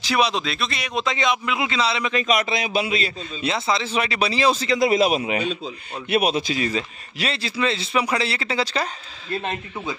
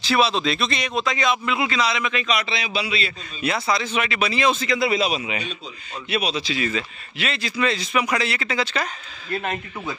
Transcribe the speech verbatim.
अच्छी बात होती है, क्योंकि एक होता है कि आप बिल्कुल किनारे में कहीं काट रहे हैं, बन रही है, यहाँ सारी सोसाइटी बनी है, उसी के अंदर विला बन रहे हैं। बिल्कुल, ये बहुत अच्छी चीज है। ये जिसमें जिसपे हम खड़े, ये कितने गज का है? ये बानवे गज